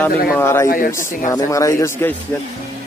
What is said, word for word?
Aming mga riders. Aming mga riders guys. Yan.